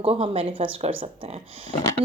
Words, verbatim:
को हम मैनिफेस्ट कर सकते हैं।